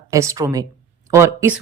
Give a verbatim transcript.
Astro में। और इस